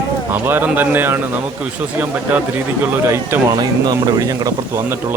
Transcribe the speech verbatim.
അപാരം തന്നെയാണ്. നമുക്ക് വിശ്വസിക്കാൻ പറ്റാത്ത രീതിക്കുള്ള ഒരു ഐറ്റമാണ് ഇന്ന് നമ്മുടെ വിഴിഞ്ഞം കടപ്പുറത്ത് വന്നിട്ടുള്ളത്.